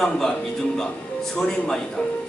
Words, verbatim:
사랑과 믿음과 선행만이 다르다.